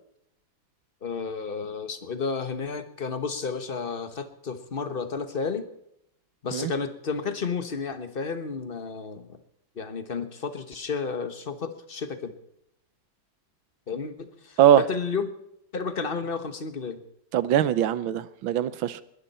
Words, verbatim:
آه اسمه ايه ده هناك. انا بص يا باشا، خدت في مره ثلاث ليالي، بس مم. كانت ما كانتش موسم يعني فاهم. آه يعني كانت فتره الشتاء، فتره الشتاء كده فاهمني. كانت اه. اليوم تقريبا كان عامل مية وخمسين جنيه. طب جامد يا عم، ده ده جامد فشخ.